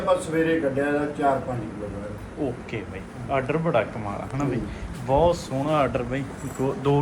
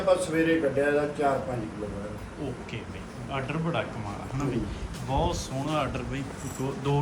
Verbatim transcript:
ਬਸ ਸਵੇਰੇ ਕੱਢਿਆ ਦਾ ਚਾਰ ਪੰਜ ਕਿਲੋ। ਓਕੇ ਬਈ, ਆਰਡਰ ਬੜਾ ਕਮਾਲ ਹੈ ਨਾ ਬਈ, ਬਹੁਤ ਸੋਹਣਾ ਆਰਡਰ ਬਈ। ਦੋ